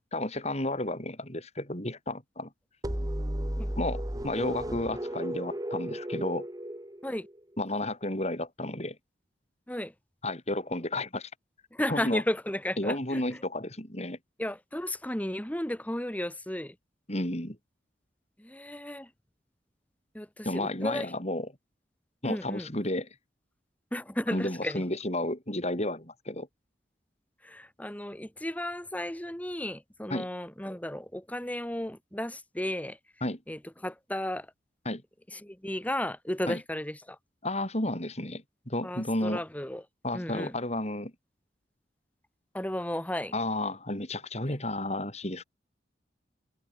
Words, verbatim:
多分セカンドアルバムなんですけど、ディスタンスかなの、まあ、洋楽扱いではあったんですけど、はい。まあ、ななひゃくえんぐらいだったので、はい。はい、喜んで買いました。喜んで買いました。よんぶんのいちとかですもんね。いや、確かに日本で買うより安い。うん。ええー、私、まあ、今やもう、もうサブスクで、うんうん、でも済んでしまう時代ではありますけど。あの、一番最初に、その、はい、なんだろう、お金を出して、はい、えっと、買った シーディー が宇多田ヒカルでした。はい、ああ、そうなんですね。ど、ファーストラブを。ファーストラブ、うんうん、アルバム。アルバムを、はい。ああ、めちゃくちゃ売れたらしいです。